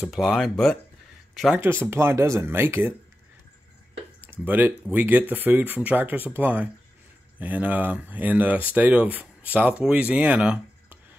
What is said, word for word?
Supply, but Tractor Supply doesn't make it. But it we get the food from Tractor Supply. And uh, in the state of South Louisiana,